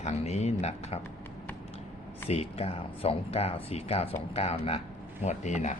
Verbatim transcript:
ทางนี้นะครับสี่เก้าสองเก้าสี่เก้าสองเก้านะงวดนี้นะ